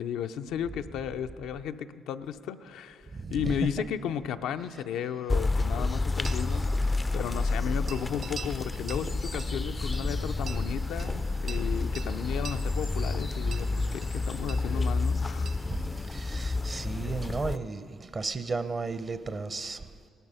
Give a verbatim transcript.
Le digo, ¿es en serio que está, está la gente cantando esto? Y me dice que como que apagan el cerebro, que nada más es el ritmo. Pero no sé, a mí me preocupa un poco porque luego escucho canciones con una letra tan bonita eh, que también llegaron a ser populares y digo, ¿qué, qué estamos haciendo mal, no? Sí, no, y, y casi ya no hay letras